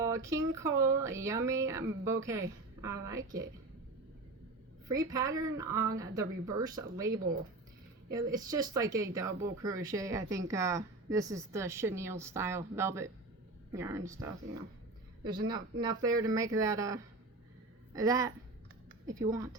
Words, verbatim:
King Cole Yummy Bouquet. I like it. Free pattern on the reverse label. It, it's just like a double crochet. I think uh, this is the chenille style velvet yarn stuff. You know, there's enough enough there to make that uh that if you want.